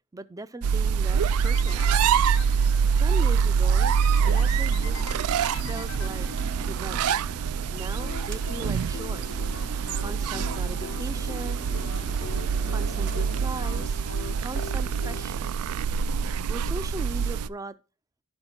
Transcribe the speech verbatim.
but definitely less personal. Some years ago, messages felt like events. Now they feel like chores. Constant notification, constant replies, constant pressure. Well, social media brought